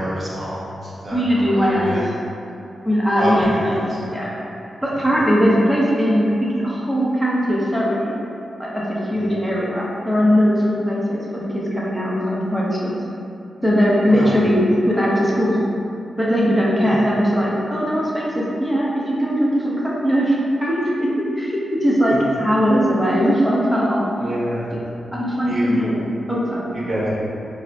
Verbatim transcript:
We live in Wales. We uh, we live in Wales. Yeah. But apparently there's a place in, I think it's the whole county of Surrey. Like that's a huge area. There are no school places for the kids coming outside the private schools. So they're Wow. literally without a school. But Labour don't care. They're just like, oh, there are spaces. Yeah, if you go to a different, co- you know, county, which is like Mm, hours away. It's like, come on. yeah. I'm trying to You live here. Oh, sorry. you get it.